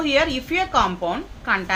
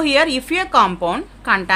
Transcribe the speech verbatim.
Here if a compound contains